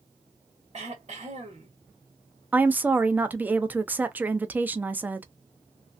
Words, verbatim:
I am sorry not to be able to accept your invitation, I said.